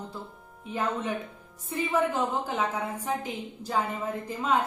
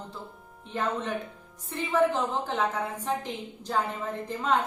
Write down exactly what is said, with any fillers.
होतो। या उलट स्त्रीवर्ग व कलाकारांसाठी जानेवारी ते मार्च